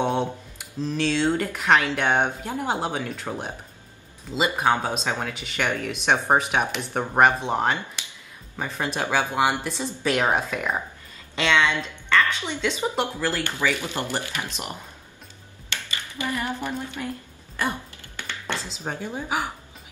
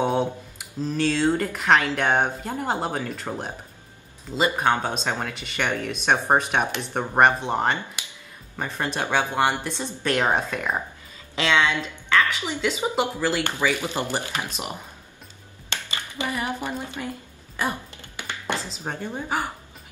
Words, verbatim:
nude kind of, y'all know I love a neutral lip. Lip combos I wanted to show you. So first up is the Revlon. My friends at Revlon, this is Bare Affair. And actually this would look really great with a lip pencil. Do I have one with me? Oh, is this regular?